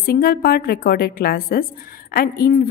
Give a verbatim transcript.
single part recorded classes and in